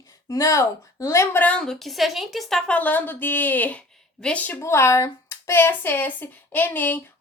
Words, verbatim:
Não, lembrando que se a gente está falando de vestibular, P S S, Enem,